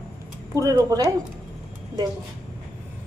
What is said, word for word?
পুরের উপরে দেব।